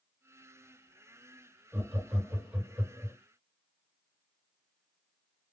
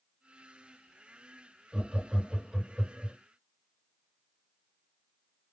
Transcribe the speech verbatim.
(no speech)